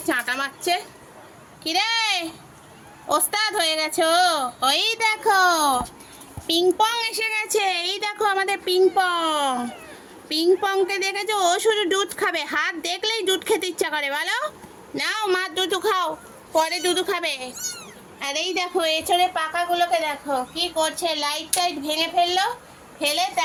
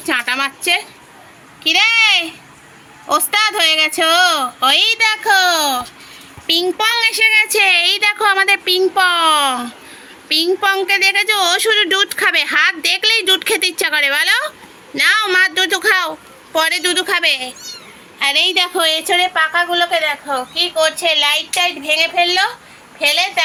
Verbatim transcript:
চাঁটা মারছে কি রে, ওস্তাদ হয়ে গেছো? ওই দেখো পিং পং এসে গেছে, এই দেখো আমাদের পিং পং। পিং পংকে দেখেছো, ও শুধু দুধ খাবে, হাত দেখলেই দুধ খেতে ইচ্ছা করে। বলো নাও মা দুধু খাও, পরে দুধু খাবে। আর এই দেখো এছাড়ে পাকাগুলোকে দেখো কি করছে, লাইট টাইট ভেঙে ফেললো, ফেলে